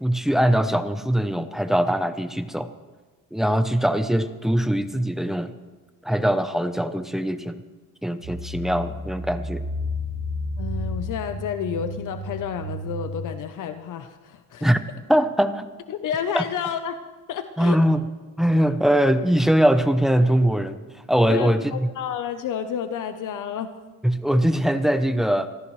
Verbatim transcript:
不去按照小红书的那种拍照打卡地去走，然后去找一些独属于自己的这种拍照的好的角度，其实也挺挺挺奇妙的那种感觉。嗯，我现在在旅游，听到拍照两个字，我都感觉害怕。别拍照了！呃，一生要出片的中国人啊，我别我之拍照了，求求大家了。我之前在这个